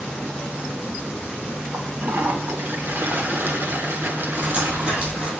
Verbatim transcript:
(no speech)